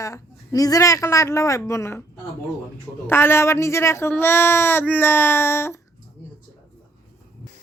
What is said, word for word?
নিজেরা একলা আডলা ভাববো না, তাহলে আবার নিজেরা একলা